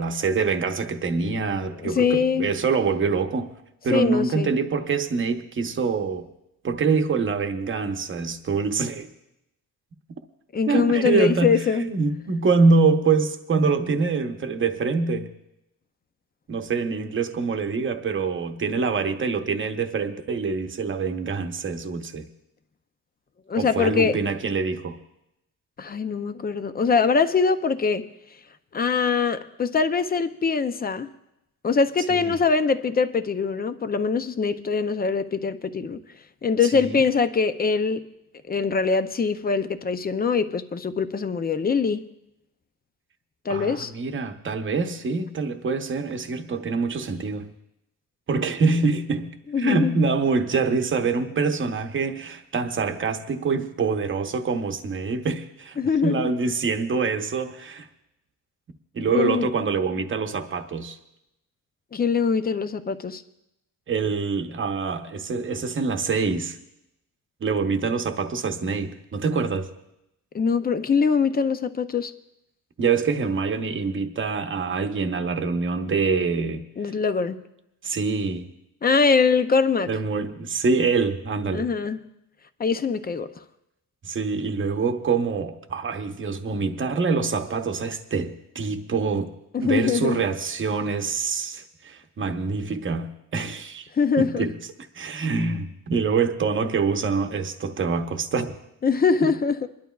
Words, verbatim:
la sed de venganza que tenía, yo creo que Sí, eso lo volvió loco. Pero sí, no, nunca entendí sí. por qué Snape quiso, ¿por qué le dijo la venganza es dulce? ¿En qué momento le Ella ta- dice eso? Cuando, pues, cuando lo tiene de fre- de frente. No sé en inglés cómo le diga, pero tiene la varita y lo tiene él de frente y le dice la venganza es dulce. O O sea, fue a Lupin a porque, quien le dijo. ay, no me acuerdo. O sea, habrá sido porque, ah, pues tal vez él piensa, o sea, es que todavía no Sí, saben de Peter Pettigrew, ¿no? Por lo menos Snape todavía no sabe de Peter Pettigrew. Entonces él sí. piensa que él en realidad sí fue el que traicionó y pues por su culpa se murió Lily, tal Ah, vez. mira, tal vez, sí, tal vez puede ser, es cierto, tiene mucho sentido. Porque da mucha risa ver un personaje tan sarcástico y poderoso como Snape la- diciendo eso. Y luego el otro cuando le vomita los zapatos. ¿Quién le vomita los zapatos? El, ah, ese, ese es en las seis. Le vomitan los zapatos a Snape. ¿No te acuerdas? No, pero ¿quién le vomita los zapatos? Ya ves que Hermione invita a alguien a la reunión de... Slughorn. Sí, Ah, el Cormac. el mu- sí, él, ándale. Ajá. Ahí se me cae gordo. Sí, y luego como, ay Dios, vomitarle los zapatos a este tipo, ver su reacción es magnífica. Dios. Y luego el tono que usa, ¿no? Esto te va a costar.